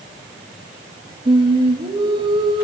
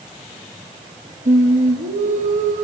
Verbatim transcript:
Mm-hmm.